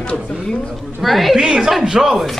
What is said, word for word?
Beans? Right? Beans, I'm drawing.